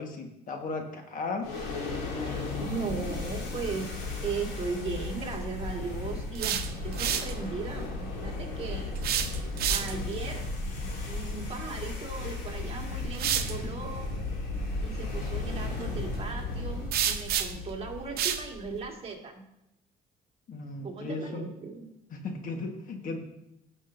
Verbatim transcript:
sì, está por acá. No, pues eh, estoy bien, gracias a Dios. Y estoy sorprendida. Fíjate que ayer un pajarito de por allá muy lejos voló y se puso a mirar desde el patio y me contó la última y no es la Z. Mm, ¿Cómo te parece? ¿Qué, qué,